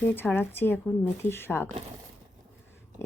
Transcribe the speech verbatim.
ছাড়াচ্ছি এখন মেথির শাক।